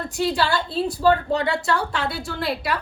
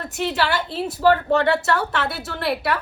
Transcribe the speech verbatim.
যারা inch border চাও তাদের জন্য এটা।